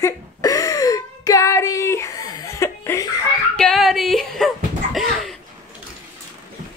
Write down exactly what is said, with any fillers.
Gotti! Gotti!